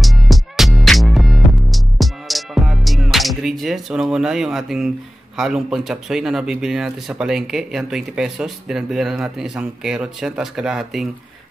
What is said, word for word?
Mga rep ang ating mga ingredients. Unang-una yung ating halong pang chapsoy na nabibili natin sa palengke. Yan, twenty pesos. Dinagdagan na natin isang carrots yan. Tapos kalahating